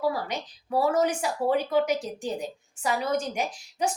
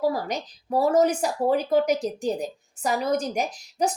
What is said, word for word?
ഒപ്പമാണ് മോണോലിസ കോഴിക്കോട്ടേക്ക് എത്തിയത്. സനോജിന്റെ ദ